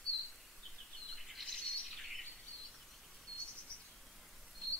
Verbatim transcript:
(no speech)